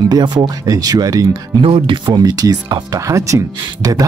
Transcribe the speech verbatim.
therefore ensuring no deformities after hatching. The